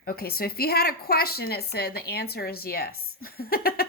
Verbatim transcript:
Okay, so if you had a question, it said the answer is yes.